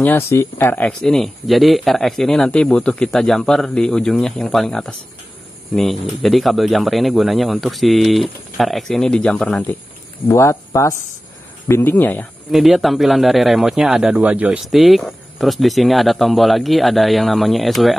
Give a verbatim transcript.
si R X ini. Jadi R X ini nanti butuh kita jumper di ujungnya yang paling atas. Nih, jadi kabel jumper ini gunanya untuk si R X ini di jumper nanti. Buat pas bindingnya ya. Ini dia tampilan dari remote-nya, ada dua joystick. Terus di sini ada tombol lagi, ada yang namanya S W